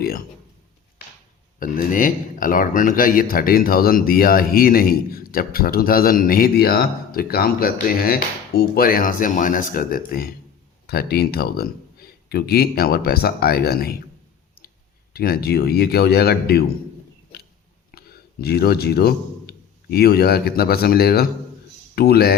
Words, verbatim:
दिया बंदे ने अलॉटमेंट का ये थर्टीन थाउजेंड दिया ही नहीं। जब थर्टीन थाउजेंड नहीं दिया तो एक काम करते हैं, ऊपर यहाँ से माइनस कर देते हैं थर्टीन थाउजेंड, क्योंकि यहाँ पर पैसा आएगा नहीं, ठीक है ना। जीरो ये क्या हो जाएगा, ड्यू, जीरो जीरो ये हो जाएगा, कितना पैसा मिलेगा, टू लैख